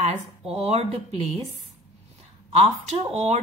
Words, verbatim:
as odd place. After odd